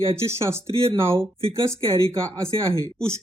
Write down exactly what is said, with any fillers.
याचे शास्त्रीय नाव ficus carica असे आहे.